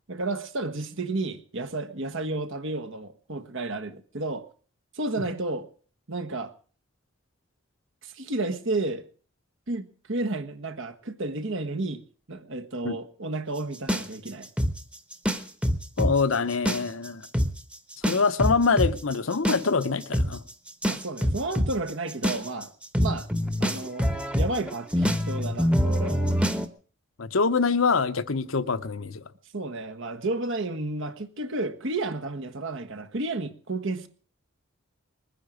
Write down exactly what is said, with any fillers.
だから、そしたら実質的に野菜、野菜を食べようとも考えられるけど、そうじゃないと、なんか、好き嫌いして、食食えない、なんか食ったりできないのに、えっと、お腹を満たすとできない。そうだね。それはそのまんまで、まあ、そのままで取るわけないからな。そうね、そのまま取るわけないけど、まあ、まあ、あの、やばいかは必要だな。まあ、丈夫な胃は逆に強パークのイメージがある。そうね、まあ、丈夫な胃、まあ、結局、クリアのためには取らないから、クリアに貢献する。